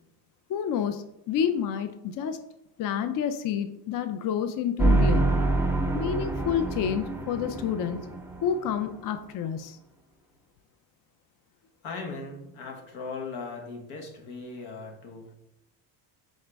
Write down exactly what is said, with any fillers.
Who knows, we might just plant a seed that grows into real, meaningful change for the students who come after us. I mean, after all, uh, the best way uh, to